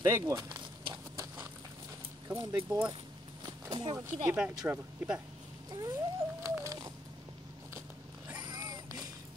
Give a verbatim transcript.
Big one. Come on, big boy. Come on. Get, get back, Trevor. Get back.